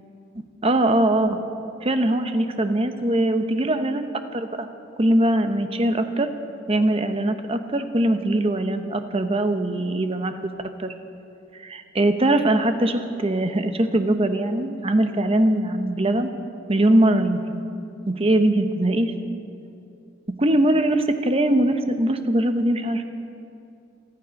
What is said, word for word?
اه اه اه فعلا، هو عشان يكسب ناس و... وتجي له اعلانات اكتر بقى. كل ما ما يتشهر اكتر ويعمل اعلانات اكتر، كل ما تجي له اعلانات اكتر بقى ويبقى معاه فلوس اكتر. إيه تعرف، انا حتى شفت شفت بلوجر يعني عملت اعلان عن بلبن مليون مرة يمكن. انت ايه يا بنتي، ما بتزهقيش؟ وكل مرة نفس الكلام ونفس بص جربوا دي مش عارفة.